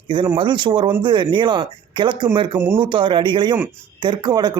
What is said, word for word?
இதன் மதில் சுவர் வந்து நீளம் கிழக்கு மேற்கு முந்நூற்றாறு அடிகளையும் தெற்கு வடக்கு